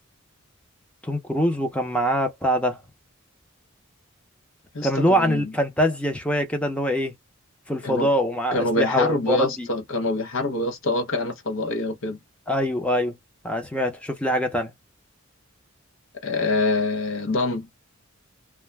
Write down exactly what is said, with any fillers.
توم كروز، وكان معاه بتاع ده. يا كان اسطى اللي هو عن كان الفانتازيا شوية كده، اللي هو ايه، في كانوا الفضاء ومعاه كانوا أسلحة بيحاربوا يا والحوارات دي. اسطى كانوا بيحاربوا يا اسطى اه كائنات فضائية وكده. ايوه ايوه، انا سمعت. شوف لي حاجة تانية. آه ضن.